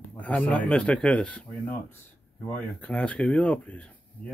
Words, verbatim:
I'm not Mister Curtis. Oh, you're not. Who are you? Can I ask who you are, please?